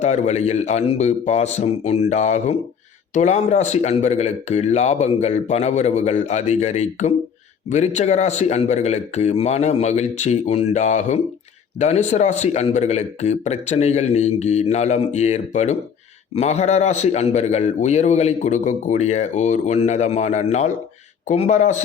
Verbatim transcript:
தார் வழியில் அன்பு பாசம் உண்டாகும். துலாம் ராசி அன்பர்களுக்கு லாபங்கள் பணவரவுகள் அதிகரிக்கும். விருச்சக ராசி அன்பர்களுக்கு மன மகிழ்ச்சி உண்டாகும். தனுசு ராசி அன்பர்களுக்கு பிரச்சனைகள் நீங்கி நலம் ஏற்படும். மகர ராசி அன்பர்கள் உயர்வுகளை கொடுக்கக்கூடிய ஓர் உன்னதமான நாள். கும்பராசி